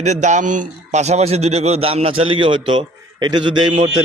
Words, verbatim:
এটার দাম পাশাপাশি দুটো করে দাম না চালিয়ে হয়তো এটা যদি এই মুহূর্তে